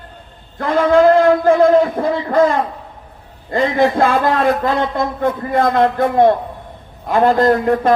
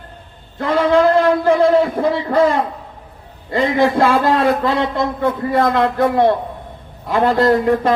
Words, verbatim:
জনগণের আন্দোলনের শ্রমিকরা এই দেশে আবার গণতন্ত্র ফিরিয়ে আনার জন্য আমাদের নেতা